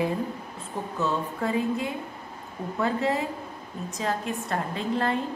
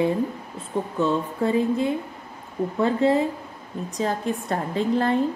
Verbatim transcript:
then उसको curve करेंगे, ऊपर गए, नीचे आके स्टैंडिंग लाइन,